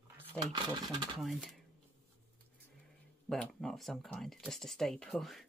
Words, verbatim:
staple of some kind. Well, not of some kind, just a staple.